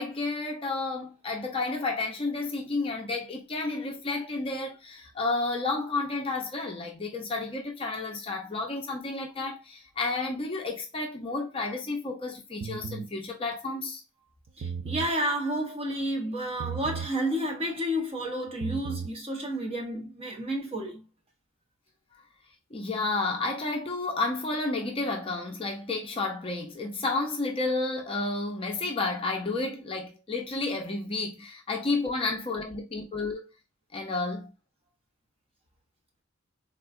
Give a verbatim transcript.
get uh, at the kind of attention they're seeking, and that it can reflect in their uh, long content as well. Like they can start a YouTube channel and start vlogging, something like that. And do you expect more privacy focused features in future platforms? Yeah, yeah, hopefully. But what healthy habits do you follow to use your social media ma- mindfully? Yeah, I try to unfollow negative accounts, like take short breaks. It sounds little uh, messy, but I do it like literally every week. I keep on unfollowing the people and all.